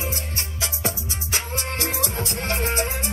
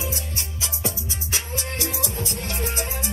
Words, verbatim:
(no speech)